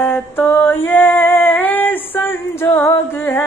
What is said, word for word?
तो ये संजोग है।